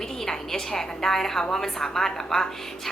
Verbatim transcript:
วิธีไหนเนี่ยแชร์กันได้นะคะว่ามันสามารถแบบว่า